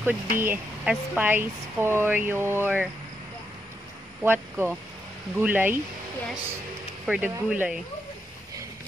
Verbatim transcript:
could be a spice for your what ko? Gulay? Yes. For the gulay.